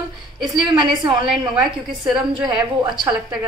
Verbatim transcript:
इसलिए भी मैंने इसे ऑनलाइन मंगवाया क्योंकि सीरम जो है वो अच्छा लगता है